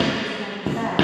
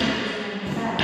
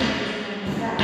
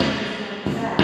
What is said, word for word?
Bisa.